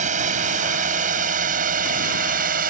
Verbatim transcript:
(no speech)